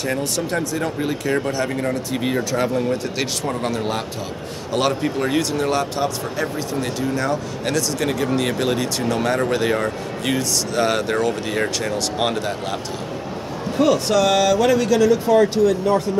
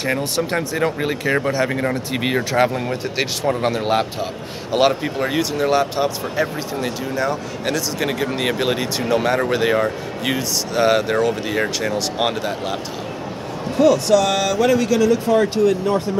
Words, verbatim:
channels. Sometimes they don't really care about having it on a T V or traveling with it. They just want it on their laptop. A lot of people are using their laptops for everything they do now, and this is going to give them the ability to, no matter where they are, use uh, their over-the-air channels onto that laptop. Cool. So uh, what are we going to look forward to in North America?